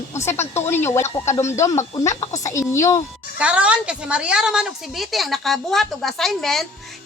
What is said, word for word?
Unsay pagtuon ninyo, wala ko kadumdum, mag-una pa ko sa inyo. Karon kasi Maria Roman ug si Biti ang nakabuhat og assignment,